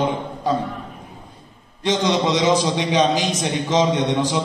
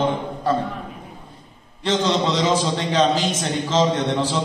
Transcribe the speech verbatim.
Amén. Dios Todopoderoso tenga misericordia de nosotros.